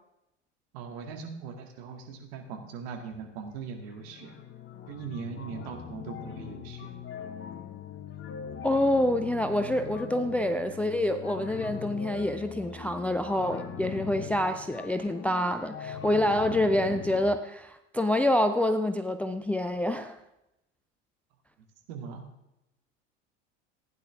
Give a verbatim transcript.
哦，我在中国的时候是住在广州那边的，广州也没有雪，就一年一年到头都不会有雪。哦，天呐，我是我是东北人，所以我们那边冬天也是挺长的，然后也是会下雪，也挺大的。我一来到这边，觉得怎么又要过这么久的冬天呀？是吗？